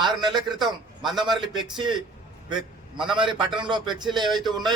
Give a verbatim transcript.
ఆరు నెలల క్రితం మందమర్రి ఫ్లెక్సీ మందమర్రి పట్టణంలో ఫ్లెక్సీలు ఏవైతే ఉన్నాయో